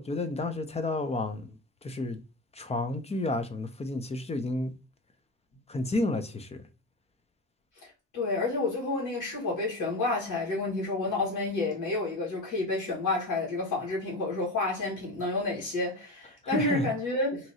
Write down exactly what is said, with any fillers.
我觉得你当时猜到往就是床具啊什么的附近，其实就已经很近了。其实，对，而且我最后问那个是否被悬挂起来这个问题的时候，我脑子里面也没有一个就可以被悬挂出来的这个纺织品或者说化纤品能有哪些，但是感觉